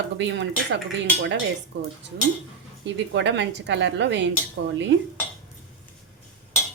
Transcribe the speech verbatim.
సగ్గుబియ్యం ఉంటే సగ్గుబియ్యం కూడా వేసుకోవచ్చు. ఇవి కూడా మంచి కలర్లో వేయించుకోవాలి.